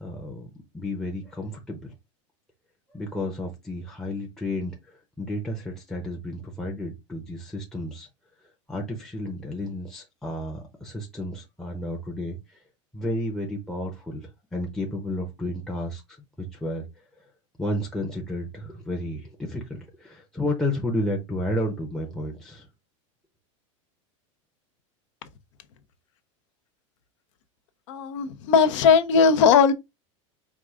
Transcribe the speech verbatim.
uh, be very comfortable because of the highly trained data sets that has been provided to these systems. Artificial intelligence uh, systems are now today very, very powerful and capable of doing tasks which were once considered very difficult. So, what else would you like to add on to my points? Um, my friend, you've all